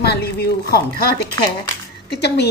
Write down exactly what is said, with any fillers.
มารีวิวของทอดแคร์ก็จะมี